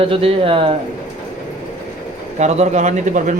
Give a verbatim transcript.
যদি কারো দরকার হয় নিতে পারবেন।